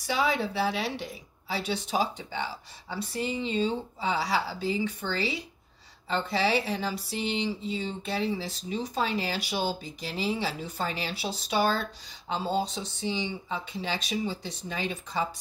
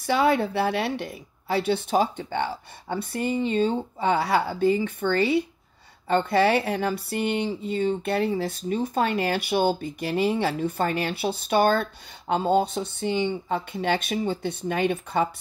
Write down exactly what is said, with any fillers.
side of that ending I just talked about. I'm seeing you uh, being free, okay? And I'm seeing you getting this new financial beginning, a new financial start. I'm also seeing a connection with this Knight of Cups